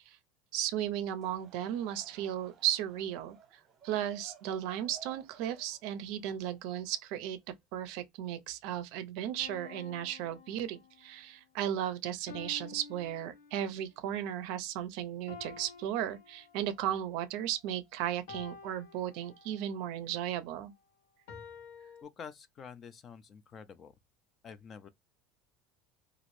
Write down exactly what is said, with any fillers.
Swimming among them must feel surreal. Plus, the limestone cliffs and hidden lagoons create the perfect mix of adventure and natural beauty. I love destinations where every corner has something new to explore, and the calm waters make kayaking or boating even more enjoyable. Bucas Grande sounds incredible. I've never